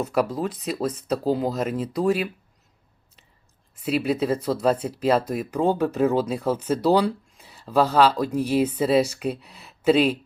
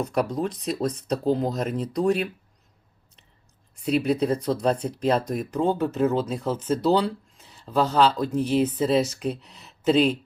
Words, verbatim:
В каблучці, ось в такому гарнітурі, сріблі дев'ятсот двадцять п'ятої проби, природний халцедон, вага однієї сережки три